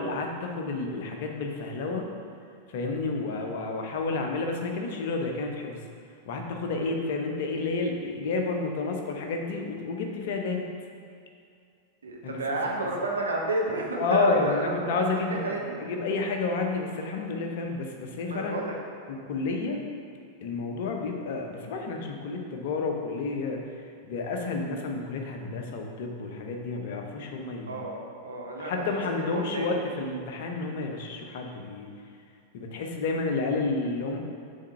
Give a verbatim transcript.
قعدت اخد الحاجات بالفهلوه فاهمني، واحاول اعملها، بس ما كانتش رياضه، كانت يوكس، وقعدت اخدها ايه فاهم انت ايه اللي هي الاجابه المتناسقه والحاجات دي، وجبت فيها جيد. طب يا عم صراحة عديت. اه يعني انا كنت عاوز اجيب اجيب اي حاجه واعدي، بس الحمد لله فاهم. بس بس هي ما انا فعلا بقول لك. الكليه الموضوع بيبقى بصراحه، احنا عشان كليه تجاره وكليه بيبقى اسهل مثلا من كليه هندسه وطب والحاجات دي، ما بيعرفوش هم ي... اه اه لا حتى ما بحس عندهمش وقت في الامتحان ان هم يغششوا حد بي... بيبقى تحس دايما العيال اللي هم